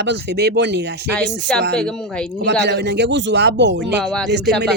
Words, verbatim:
abazofe beyibone kahle ke siswami ngoba phela wena ngeke uze wabone lesitemele